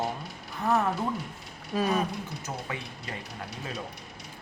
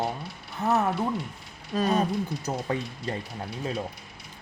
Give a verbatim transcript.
ห้ารุ่นห้ารุ่นคือจอไปใหญ่ขนาดนี้เลยเหรอ